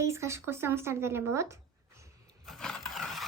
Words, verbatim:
сегиз кашык кошсоңуздар деле болот.